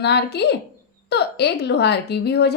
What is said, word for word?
सोनार की तो एक लोहार की भी हो